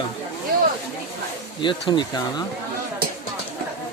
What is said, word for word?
Io tunicana.